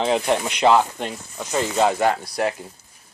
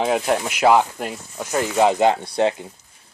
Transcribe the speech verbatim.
I gotta take my shock thing. I'll show you guys that in a second.